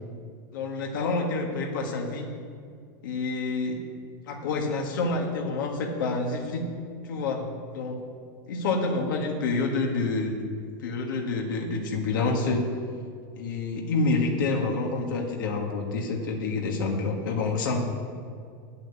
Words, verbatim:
Lo le talons le tem pe pa sabi et à coagulation a été vraiment faite par Zifric, tu vois. Donc, ils sortent vraiment d'une période de, période de, de, de turbulence et ils méritaient vraiment, comme tu as dit, de remporter cette Ligue des Champions. Mais bon, on sent.